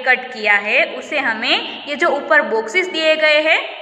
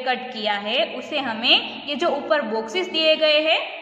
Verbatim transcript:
cut किया है उसे हमें ये जो ऊपर बॉक्सेस दिए गए हैं